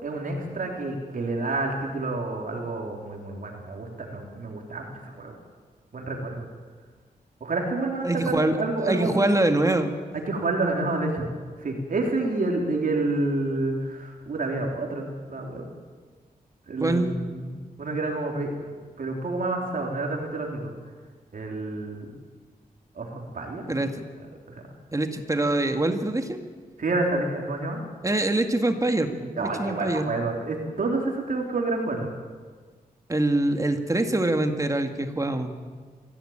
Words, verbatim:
es un extra que, que le da al título algo muy, muy bueno. Me gusta, me, me gustaba mucho ese juego. Buen recuerdo. Ojalá que bueno. Hay que jugar, hay que jugarlo de nuevo. Hay que jugarlo de nuevo, de hecho. Sí, ese y el. Y el... Puta, había otro, no, ¿cuál? Uno que era como. Pero un poco más avanzado, no era tan mitológico. El. Of Empires. Pero, el hecho, pero igual estrategia. Sí, era estrategia, ¿cómo se llama? Eh, el Age of Empires. No, Age of Empires. Todos esos tenemos que volver a jugar. El, el tres seguramente era el que jugábamos.